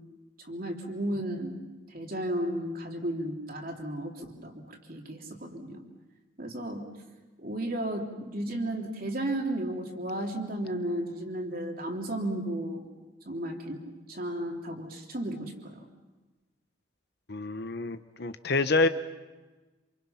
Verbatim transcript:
정말 좋은 대자연 가지고 있는 나라들은 없었다고 그렇게 얘기했었거든요. 그래서 오히려 뉴질랜드 대자연 이런 거 좋아하신다면은 뉴질랜드 남섬도 정말 괜찮다고 추천드리고 싶어요. 음 좀 대자연